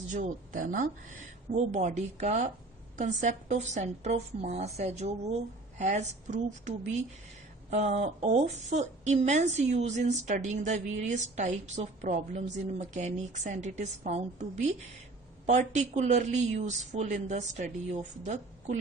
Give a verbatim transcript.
जो होता है ना, वो बॉडी का concept of centre of mass है जो वो has prove to be of immense use in studying the various types of problems in mechanics, and it is found to be particularly useful in the study of the